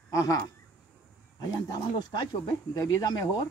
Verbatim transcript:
Ajá. Ahí andaban los cachos, ¿ves? De vida mejor.